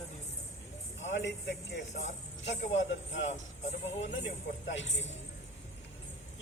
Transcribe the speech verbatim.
ಆಳಿದ್ದಕ್ಕೆ ಸಾರ್ಥಕವಾದಂತಹ ಅನುಭವವನ್ನು ನೀವು ಕೊಡ್ತಾ ಇದ್ದೀರಿ.